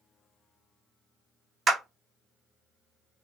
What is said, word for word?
(no speech)